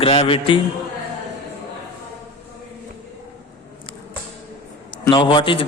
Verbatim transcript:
gravity. Now what is